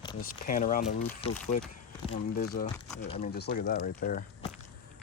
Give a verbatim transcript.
Just pan around the roof real quick. And there's a, I mean, just look at that right there.